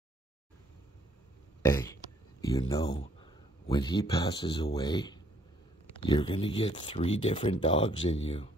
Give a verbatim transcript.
Hey, you know, when he passes away, you're going to get three different dogs in you.